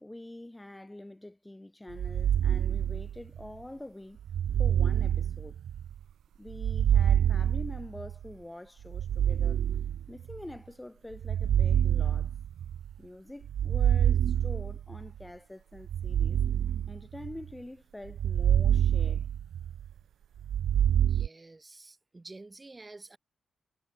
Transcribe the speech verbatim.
We had limited T V channels and we waited all the week for one episode. We had family members who watched shows together. Missing an episode felt like a big loss. Music was stored on cassettes and C Ds. Entertainment really felt more shared. Yes, Gen Z has